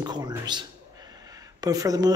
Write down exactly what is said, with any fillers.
corners. But for the most